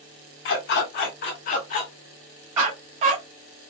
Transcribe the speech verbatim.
(no speech)